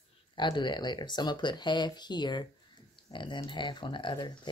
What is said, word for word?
I'll do that later. So I'm going to put half here and then half on the other page.